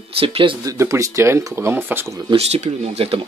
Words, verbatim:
ces pièces de, de polystyrène pour vraiment faire ce qu'on veut. Mais je sais plus le nom exactement.